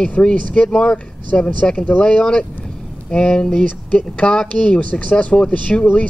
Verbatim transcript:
three skid mark, seven second delay on it, and he's getting cocky. He was successful with the chute release